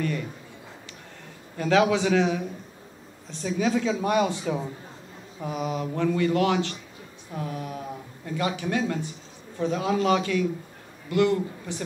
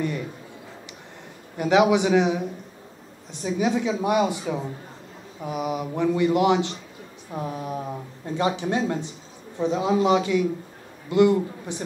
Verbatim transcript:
And that was an, a, a significant milestone uh, when we launched uh, and got commitments for the Unlocking Blue Pacific